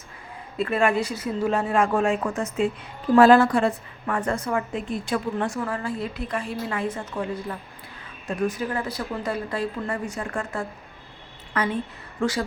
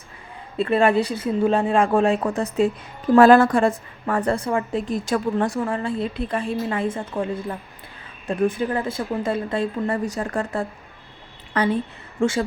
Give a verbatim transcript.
इकडे राजेश्री सिंधूला आणि राघवला ऐकवत असते की मला ना खरंच माझं असं वाटतं की इच्छा पूर्णच होणार नाही आहे, ठीक आहे मी नाही जात कॉलेजला. तर दुसरीकडे आता शकुंतला ताई पुन्हा विचार करतात आणि ऋषभ